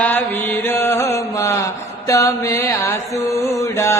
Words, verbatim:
વિરહમાં તમે આંસુડા